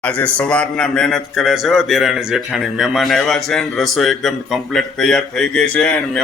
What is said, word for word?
આજે સવારના મહેનત કરે છે દેરાણી જેઠાણી. મહેમાન આવ્યા છે ને રસોઈ એકદમ કમ્પ્લીટ તૈયાર થઈ ગઈ છે અને